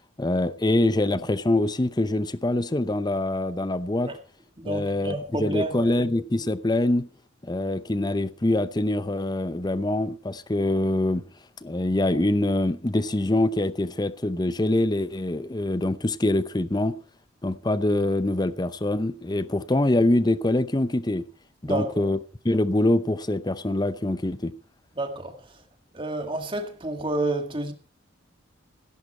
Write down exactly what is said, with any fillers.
Euh, et j'ai l'impression aussi que je ne suis pas le seul dans la, dans la boîte. Donc, il y Euh, a un j'ai des problème. collègues qui se plaignent, euh, qui n'arrivent plus à tenir euh, vraiment parce que, euh, il y a une euh, décision qui a été faite de geler les, euh, donc tout ce qui est recrutement, donc pas de nouvelles personnes. Et pourtant, il y a eu des collègues qui ont quitté. Donc, D'accord, euh, c'est le boulot pour ces personnes-là qui ont quitté. d'accord. Euh, en fait, pour euh, te